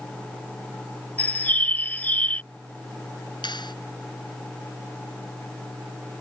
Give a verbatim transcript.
(no speech)